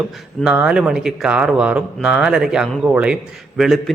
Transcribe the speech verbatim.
നാല് മണിക്ക് കാർവാറും നാലരയ്ക്ക് അങ്കോളയും വെളുപ്പിന്